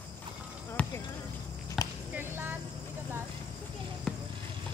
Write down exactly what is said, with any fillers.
Oke. Sembilan, tiga belas.